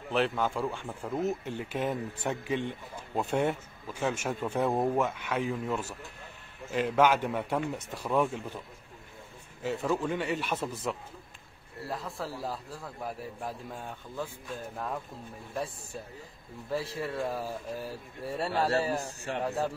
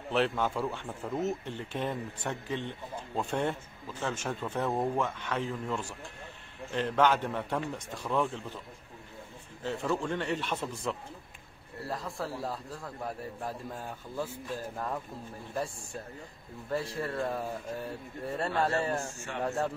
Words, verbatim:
لايف مع فاروق احمد فاروق اللي كان متسجل وفاه وطلع له شهاده وفاه وهو حي يرزق بعد ما تم استخراج البطاقه. فاروق قول لنا ايه اللي حصل بالظبط؟ اللي حصل لحضرتك بعد بعد ما خلصت معاكم البث المباشر رن عليا بعدها